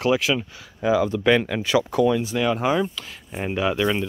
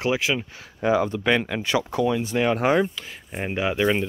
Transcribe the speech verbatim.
collection uh, of the bent and chopped coins now at home, and uh, they're in the